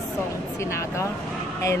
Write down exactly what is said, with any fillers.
sonsinada.